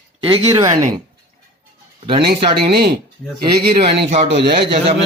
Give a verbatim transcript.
एक ही rewinding running starting नहीं, एक ही रिवाइंडिंग शॉर्ट हो जाए, जैसे आपने